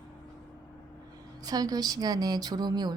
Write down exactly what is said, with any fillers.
설교 시간에 졸음이 올